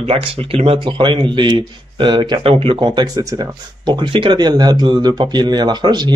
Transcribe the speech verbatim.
بالعكس في الكلمات الاخرين اللي كيعطيوك لو كونتكست ايتترا. دونك الفكره ديال هذا لو بابي اللي راه خرج